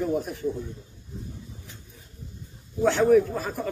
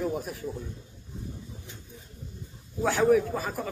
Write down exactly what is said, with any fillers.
وكشوه waxa weey waxa ka